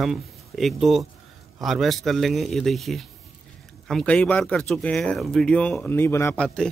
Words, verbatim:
हम एक दो हार्वेस्ट कर लेंगे। ये देखिए हम कई बार कर चुके हैं, वीडियो नहीं बना पाते।